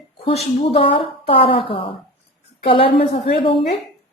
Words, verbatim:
खुशबूदार ताराकार, कलर में सफेद होंगे,